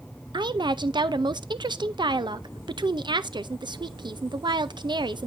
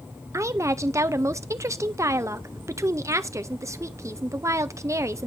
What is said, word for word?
I imagined out a most interesting dialogue between the asters and the sweet peas and the wild canaries